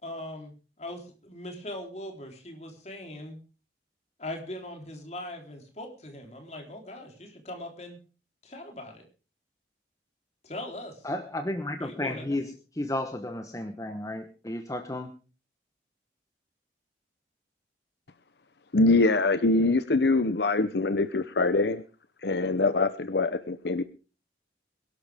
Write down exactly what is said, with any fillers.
um, I was Michelle Wilbur. She was saying, I've been on his live and spoke to him. I'm like, oh gosh, you should come up and chat about it. Tell us. I, I think Michael's saying he's he's also done the same thing, right? You talked to him? Yeah, he used to do lives Monday through Friday, and that lasted what I think maybe